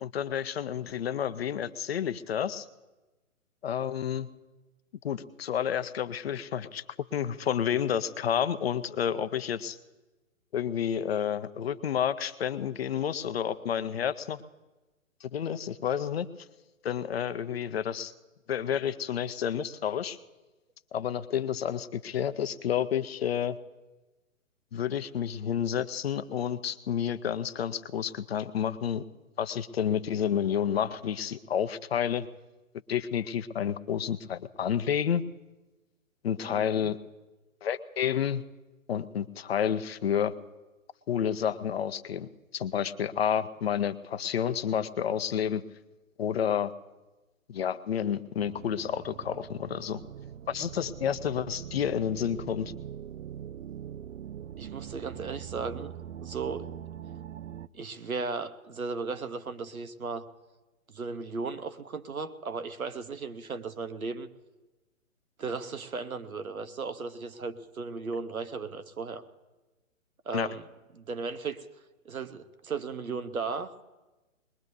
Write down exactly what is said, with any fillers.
Und dann wäre ich schon im Dilemma, wem erzähle ich das? Ähm, gut, zuallererst, glaube ich, würde ich mal gucken, von wem das kam und äh, ob ich jetzt irgendwie äh, Rückenmark spenden gehen muss oder ob mein Herz noch drin ist, ich weiß es nicht. Dann äh, irgendwie wäre das, wär, wäre ich zunächst sehr misstrauisch. Aber nachdem das alles geklärt ist, glaube ich, äh, würde ich mich hinsetzen und mir ganz, ganz groß Gedanken machen, was ich denn mit dieser Million mache, wie ich sie aufteile. Ich würde definitiv einen großen Teil anlegen, einen Teil weggeben und einen Teil für coole Sachen ausgeben. Zum Beispiel A, meine Passion zum Beispiel ausleben oder ja, mir ein, mir ein cooles Auto kaufen oder so. Was ist das Erste, was dir in den Sinn kommt? Ich muss dir ganz ehrlich sagen, so, ich wäre sehr, sehr begeistert davon, dass ich jetzt mal so eine Million auf dem Konto habe, aber ich weiß jetzt nicht, inwiefern das mein Leben drastisch verändern würde, weißt du, außer dass ich jetzt halt so eine Million reicher bin als vorher. Ähm, ja. Denn im Endeffekt ist halt, ist halt so eine Million da